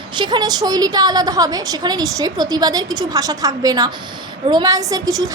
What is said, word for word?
সেখানে শৈলীটা আলাদা হবে, সেখানে নিশ্চয়ই প্রতিবাদের কিছু ভাষা থাকবে না, রোম্যান্সের কিছু